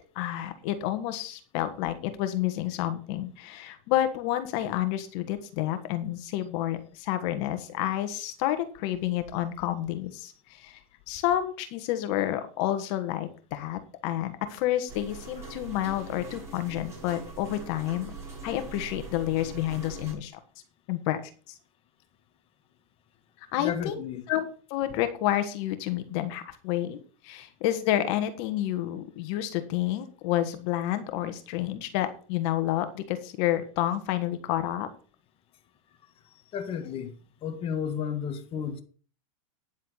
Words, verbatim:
Uh, it almost felt like it was missing something. But once I understood its depth and savor- savoriness, I started craving it on calm days. Some cheeses were also like that, and at first they seemed too mild or too pungent, but over time, I appreciate the layers behind those initial impressions. I think Definitely. some food requires you to meet them halfway. Is there anything you used to think was bland or strange that you now love because your tongue finally caught up? Definitely. Oatmeal was one of those foods